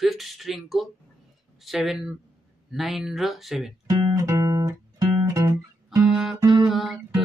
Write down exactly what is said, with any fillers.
fifth string को seven nine र seven